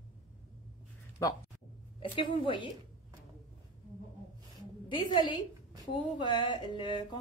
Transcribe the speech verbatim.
Bon. Est-ce que vous me voyez? Désolée pour euh, le